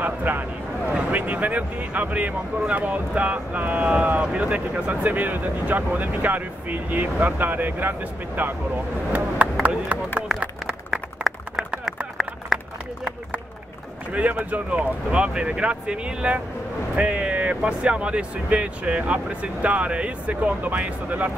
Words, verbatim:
a Trani. Quindi il venerdì avremo ancora una volta la Pirotecnica San Severo di Giacomo Del Vicario e figli per dare grande spettacolo. Vuoi dire qualcosa? Ci vediamo il giorno otto, va bene, grazie mille. E passiamo adesso invece a presentare il secondo maestro dell'arte